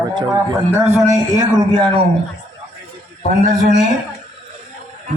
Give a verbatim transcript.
પંદરસો ને એક રૂપિયાનું પંદરસો ને